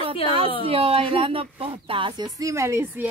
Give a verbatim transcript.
Potasio, bailando Potasio. Sí, Melicia.